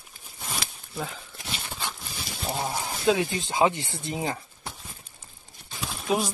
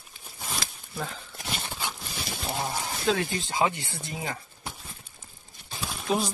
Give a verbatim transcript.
来，哇，这里就好几十斤啊，都是。